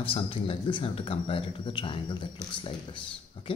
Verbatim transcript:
Something like this, I have to compare it to the triangle that looks like this. Okay.